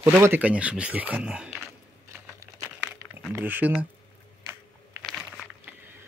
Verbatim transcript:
Худоватый, конечно, слегка, но брюшина.